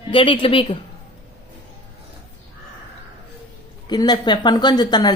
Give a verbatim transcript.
గడి ఇట్లా బీకు కింద పనుకొని చూస్తున్నారు